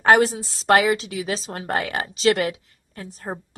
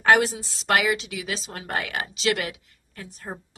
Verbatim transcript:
I was inspired to do this one by uh, Jibbit and her